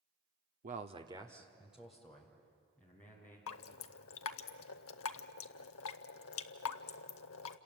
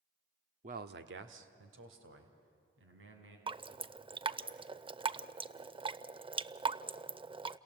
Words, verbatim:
Wells, I guess, and Tolstoy, and a man named...